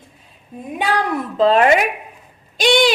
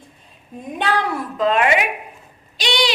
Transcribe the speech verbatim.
Number eight.